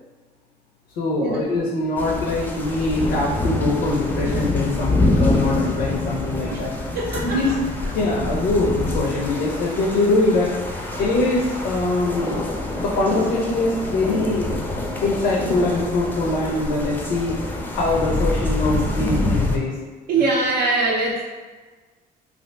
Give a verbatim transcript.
So it is not like we have to go for depression when some people are not replying something like that. Please, yeah, I'll do it for sure. Yes, definitely do that. Anyways, um, the conversation is very insightful and fruitful, and uh, let's see how the social norms change these days. Yeah, yeah, yeah, let's